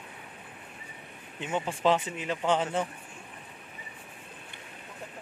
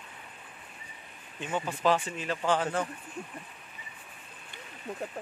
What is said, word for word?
Yung mapaspasin ila pa ano.